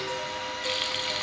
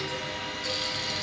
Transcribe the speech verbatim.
(no speech)